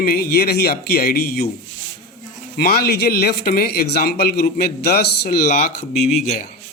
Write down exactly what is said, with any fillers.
में ये रही आपकी आईडी यू। मान लीजिए लेफ्ट में एग्जाम्पल के रूप में दस लाख बीवी गया,